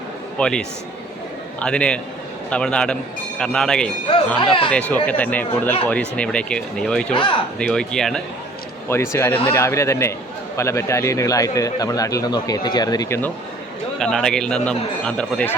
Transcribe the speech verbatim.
Police. അതിന് തമിഴ്നാടും കർണാടകയും ആന്ധ്രാപ്രദേശും ഒക്കെ തന്നെ കൂടുതൽ പോലീസിനെ ഇവിടേക്ക് നിയോഗിച്ചു നിയോഗിക്കുകയാണ്. പോലീസുകാർ ഇന്ന് രാവിലെ തന്നെ പല ബറ്റാലിയനുകളായിട്ട് തമിഴ്നാട്ടിൽ നിന്നൊക്കെ എത്തിച്ചേർന്നിരിക്കുന്നു. കർണാടകയിൽ നിന്നും ആന്ധ്രാപ്രദേശ്